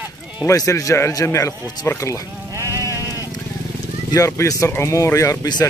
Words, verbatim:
والله يسهل على الجميع الخوت، تبارك الله. يا ربي يسر امور، يا ربي يسهل